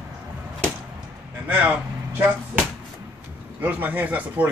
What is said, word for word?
And now, chops. Notice my hand's not supporting.